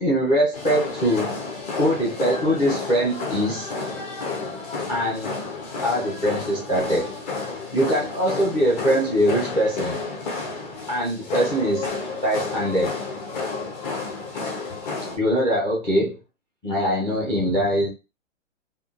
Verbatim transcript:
in respect to who the pe- who this friend is and how the friendship started. You can also be a friend to a rich person and the person is tight-handed. You will know that okay, I, I know him. That is